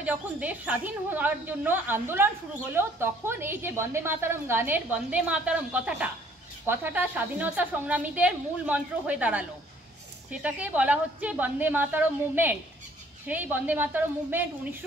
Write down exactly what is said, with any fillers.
যখন দেশ স্বাধীন হওয়ার জন্য আন্দোলন শুরু হলো তখন এই যে বন্দে মাতরম গানের বন্দে মাতরম কথাটা কথাটা স্বাধীনতা সংগ্রামীদের মূল মন্ত্র হয়ে দাঁড়ালো। সেটাকে বলা হচ্ছে বন্দে মাতরম মুভমেন্ট। সেই বন্দে মাতরম মুভমেন্ট উনিশশো